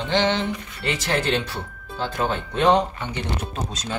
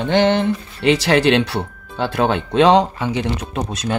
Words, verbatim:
는 에이치아이디 램프가 들어가 있고요. 안개등 쪽도 보시면